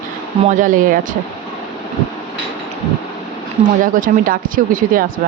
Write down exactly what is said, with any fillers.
মজা লেগে গেছে, মজা করছে, আমি ডাকছিও কিছুতেই আসবে।